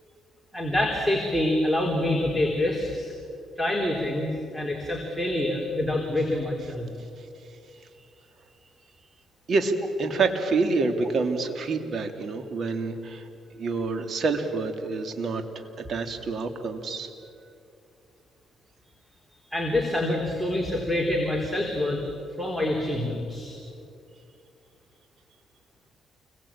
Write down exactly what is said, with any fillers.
And that safety allowed me to take risks, try new things, and accept failure without breaking myself. Yes, in fact, failure becomes feedback, you know, when your self worth is not attached to outcomes. And this habit slowly separated my self worth from my achievements.